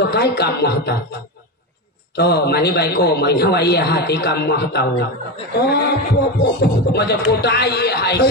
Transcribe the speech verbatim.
तो काय काम होता तो मानी बायको महिनाबाई हा ते काम होता हो माझ्या पोटा आई हाय